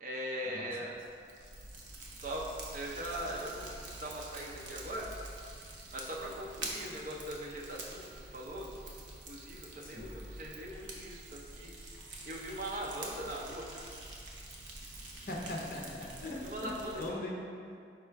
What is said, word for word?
É... Só, eu já vou dar uma saída aqui agora, mas só para concluir o negócio da vegetação que você falou, inclusive eu também observei muito isso, tanto que eu vi uma lavanda na rua. Uma lavanda.